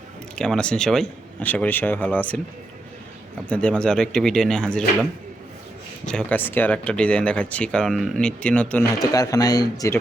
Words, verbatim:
কেমন আছেন সবাই? আশা করি সবাই ভালো আছেন। আপনাদের মাঝে আরও একটি ভিডিও নিয়ে হাজির হলাম। যাই হোক, আজকে আর একটা ডিজাইন দেখাচ্ছি, কারণ নিত্য নতুন হয়তো কারখানায় যেরকম